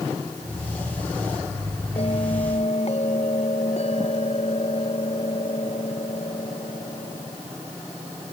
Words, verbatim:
(no speech)